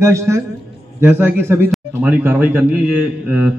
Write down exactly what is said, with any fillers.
गश्त है, जैसा कि सभी हमारी कार्रवाई करनी है। ये